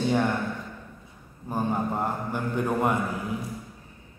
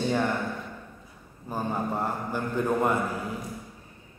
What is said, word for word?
yang mengapa mempedomani